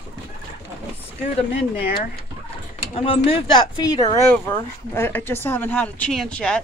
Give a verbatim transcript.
I'll scoot them in there. I'm going to move that feeder over. I just haven't had a chance yet.